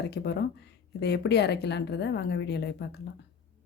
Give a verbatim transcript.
அரைக்க போகிறோம். இதை எப்படி அரைக்கலான்றதை வாங்க வீடியோவில் பார்க்கலாம்.